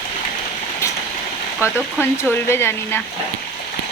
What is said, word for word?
কতক্ষণ চলবে জানি না।